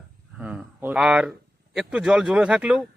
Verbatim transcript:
আর একটু জল জমে থাকলেও